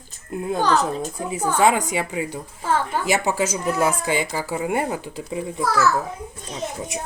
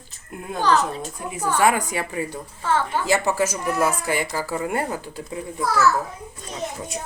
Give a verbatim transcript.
Не треба жалуватися, Ліза, зараз я прийду. Я покажу, будь ласка, яка коренева, то ти прийду до тебе. Лапочок.